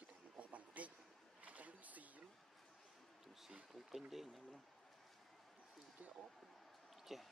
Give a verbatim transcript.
kita mau banding trong xì luôn, trong xì cũng pin đi nha bro, xì cái ốp, chè.